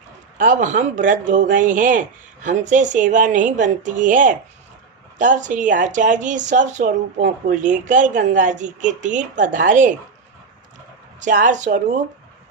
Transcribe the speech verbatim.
अब हम वृद्ध हो गए हैं, हमसे सेवा नहीं बनती है। तब श्री आचार्य जी सब स्वरूपों को लेकर गंगा जी के तीर पधारे। चार स्वरूप